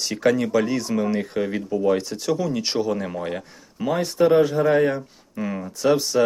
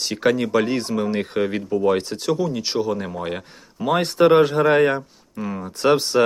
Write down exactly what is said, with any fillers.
ці канібалізми в них відбуваються. Цього нічого немає. Майстера ж Грея, це все